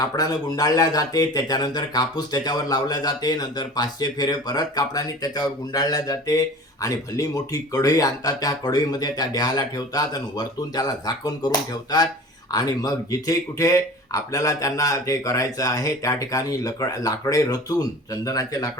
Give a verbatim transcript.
कापडानं गुंडाळल्या जाते, त्याच्यानंतर कापूस त्याच्यावर लावला जाते, नंतर पाचशे फेरे परत कापडाने त्याच्यावर गुंडाळल्या जाते आणि भली मोठी कढई आणतात, त्या कढईमध्ये त्या देहाला ठेवतात आणि वरतून त्याला झाकण करून ठेवतात आणि मग जिथे कुठे आपल्याला त्यांना ते करायचं आहे त्या ठिकाणी लकड लाकडे रचून, चंदनाचे लाकडे